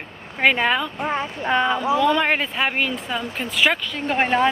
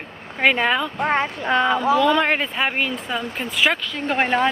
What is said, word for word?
right now. Um, Walmart is having some construction going on.